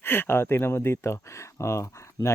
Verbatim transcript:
Oh, tingnan mo dito. Oh,